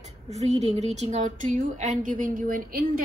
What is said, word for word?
reading, reaching out to you and giving you an in-depth